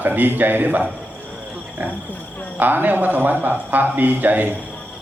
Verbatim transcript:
ก็ดีใจด้วยบัดอ่าเนี่ยมาถวายพระพระดีใจ